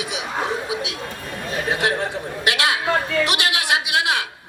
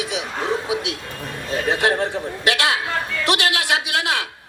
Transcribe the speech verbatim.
बेटा तू त्यांना साथ दिला ना